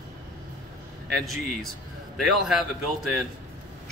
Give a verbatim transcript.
and G Es. They all have a built-in